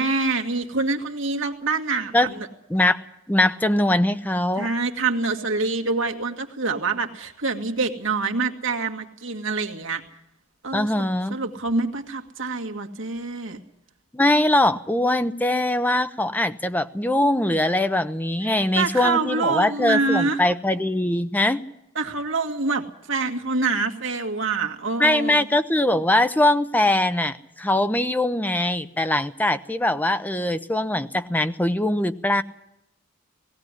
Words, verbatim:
มีคนนั้นคนนี้แล้วบ้านนางก็ทำเนอะนับนับจำนวนให้เขาใช่ทำเนอร์เซอรี่ด้วยอ้วนก็เผื่อว่าแบบเผื่อมีเด็กน้อยมาแจมมากินอะไรอย่างเงี้ยเอออ่าฮะ สสรุปเขาไม่ประทับใจว่ะเจ๊ไม่หรอกอ้วนเจ้ว่าเขาอาจจะแบบยุ่งหรืออะไรแบบนี้ไงในแต่เขาช่วงที่ลงบอกว่าเธอนะส่งไปพอดีฮะแต่เขาลงแบบแฟนเขาหนาเฟลอ่ะโอ้ไม่ไม่ก็คือแบบว่าช่วงแฟนอ่ะเขาไม่ยุ่งไงแต่หลังจากที่แบบว่าเออช่วงหลังจากนั้นเขายุ่งหรือเปล่า